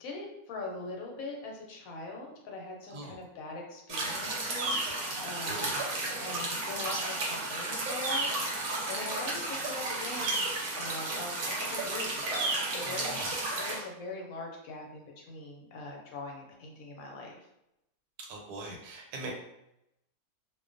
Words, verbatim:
Did it for a little bit as a child, but I had some kind Oh. of bad experiences, um, and didn't want my family to go out, but I finally picked it up again, uh, about a couple years ago. So there was there was a very large gap in between, uh, drawing and painting in my life. Oh boy. And may